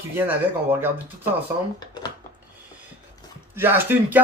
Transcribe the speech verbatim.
qui viennent avec. On va regarder tout ça ensemble. J'ai acheté une carte.